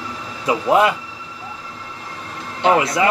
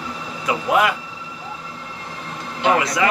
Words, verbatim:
The what? Oh, is that